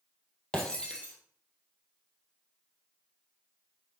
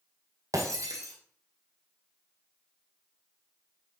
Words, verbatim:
(no speech)